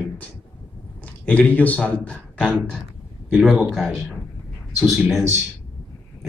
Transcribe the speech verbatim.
El grillo salta, canta y luego calla. Su silencio